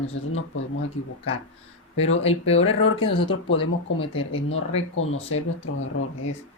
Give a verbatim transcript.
Nosotros nos podemos equivocar, pero el peor error que nosotros podemos cometer es no reconocer nuestros errores, es